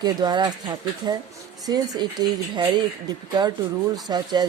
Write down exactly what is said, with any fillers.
के द्वारा स्थापित है। Since it is very difficult to rule such as